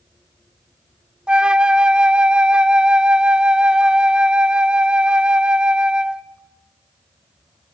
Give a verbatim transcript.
(no speech)